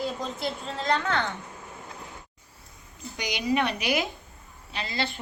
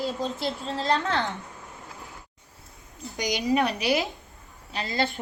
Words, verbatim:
இதை பொரிச்சு எடுத்துட்டு வந்துடலாமா? இப்போ எண்ணெய் வந்து நல்லா